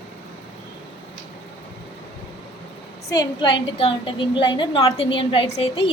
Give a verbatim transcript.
same క్లయింట్కి కావాలంటే wing liner, north Indian brides అయితే